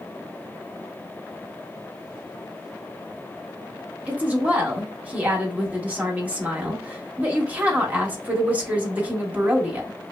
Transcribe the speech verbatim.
It's as well, he added with a disarming smile, that you cannot ask for the whiskers of the King of Barodia.